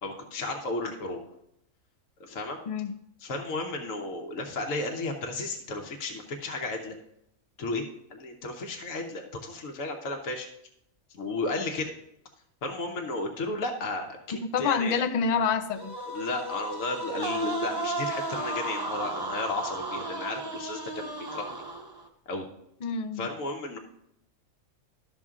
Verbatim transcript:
فما كنتش عارف اقول الحروف، فاهمه؟ مم. فالمهم انه لف عليا قال لي يا برازيز انت ما فيكش ما فيكش حاجه عدله. قلت له ايه؟ قال لي انت ما فيكش حاجه عدله، انت طفل فعلا فعلا فاشل، وقال لي كده. فالمهم انه قلت له لا اكيد طبعا جالك يعني. انهيار عصبي. لا انا صغير قال لي لا مش دي الحته اللي انا جاني انهيار انهيار عصبي فيها، لان عارف الاستاذ ده كان بيكرهني قوي. مم. فالمهم انه